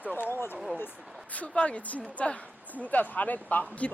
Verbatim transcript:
더워가지고 못했어. 수박이 진짜 진짜 잘했다.